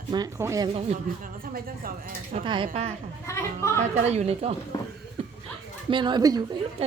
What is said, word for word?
มาของแอนของอื่นทำไมต้องสองแอนมาถ่ายให้ป้าค่ะป้าจะได้อยู่ในกล้องแม่น้อยไปอยู่